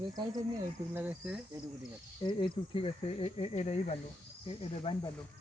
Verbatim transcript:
কালকে নিয়ে এইটুক লাগাইছে এইটুকু ঠিক আছে এইটুক ঠিক আছে এটাই ভালো এটা বাইন ভালো